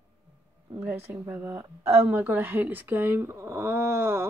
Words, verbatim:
Okay, it's taking forever. Oh my god, I hate this game. Oh.